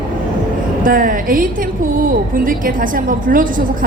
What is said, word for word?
네, 에이템포 분들께 다시 한번 불러주셔서